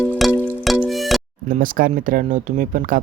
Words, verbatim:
नमस्कार मित्रांनो, तुम्ही पण काप